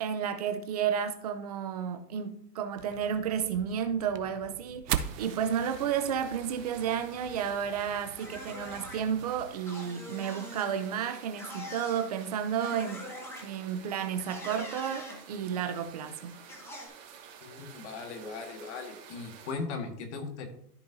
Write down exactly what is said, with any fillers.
en la que quieras como, como tener un crecimiento o algo así. Y pues no lo pude hacer a principios de año y ahora sí que tengo más tiempo y me he buscado imágenes y todo pensando en, en planes a corto y largo plazo. Vale, vale, vale. Y cuéntame, ¿qué te gustaría